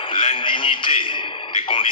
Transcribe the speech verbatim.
l'indignité des conditions